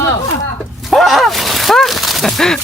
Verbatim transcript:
Ha? Ha?